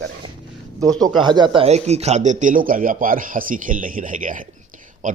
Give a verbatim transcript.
करें। दोस्तों, कहा जाता है कि खाद्य तेलों का व्यापार हंसी खेल नहीं रह गया है और